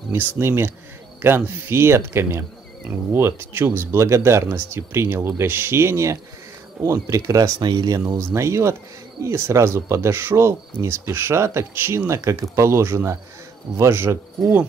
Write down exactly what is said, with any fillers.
мясными конфетками. Вот, Чук с благодарностью принял угощение. Он прекрасно Елену узнает и сразу подошел, не спеша, так чинно, как и положено вожаку,